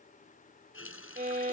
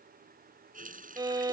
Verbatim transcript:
(no speech)